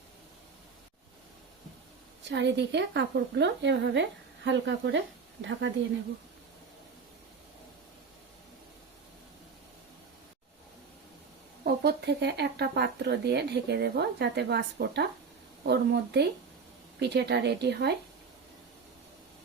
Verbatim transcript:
চারিদিকে কাপড়গুলো এভাবে হালকা করে ঢাকা দিয়ে নেব। ওপর থেকে একটা পাত্র দিয়ে ঢেকে দেব যাতে বাষ্পটা ওর মধ্যেই পিঠেটা রেডি হয়।